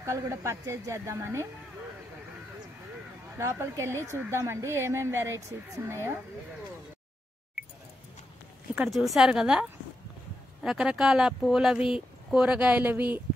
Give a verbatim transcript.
మొక్కలు కూడా పర్చేజ్ చేద్దామని లోపలికి వెళ్ళి చూద్దామండి ఏమేమి వెరైటీస్ ఉన్నాయో. ఇక్కడ చూసారు కదా రకరకాల పూలవి కూరగాయలవి